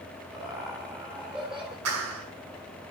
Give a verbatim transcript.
(no speech)